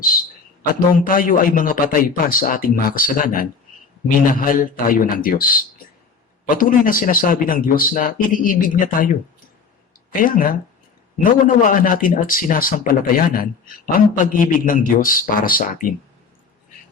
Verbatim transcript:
At noong tayo ay mga patay pa sa ating mga kasalanan, minahal tayo ng Diyos. Patuloy na sinasabi ng Diyos na iniibig niya tayo. Kaya nga, naunawaan natin at sinasampalatayanan ang pag-ibig ng Diyos para sa atin.